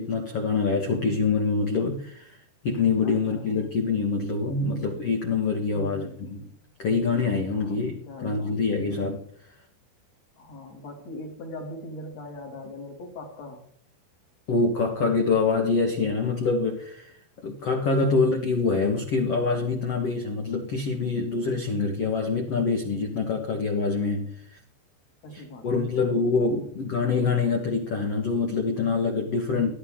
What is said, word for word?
इतना अच्छा गाना गाया छोटी सी उम्र में, मतलब इतनी बड़ी उम्र की लड़की भी नहीं है, मतलब वो मतलब एक नंबर की आवाज़। कई गाने आए हैं उनके हाँ प्रांजल दहिया के साथ। हाँ, बाकी एक पंजाबी सिंगर का याद आ गया मेरे को, काका। वो काका की तो आवाज़ ही ऐसी है ना, मतलब काका का तो अलग ही वो है, उसकी आवाज़ भी इतना बेस है, मतलब किसी भी दूसरे सिंगर की आवाज़ में इतना बेस नहीं जितना काका की आवाज़ में है। सही बात और है। मतलब वो गाने गाने का तरीका है ना जो मतलब इतना अलग डिफरेंट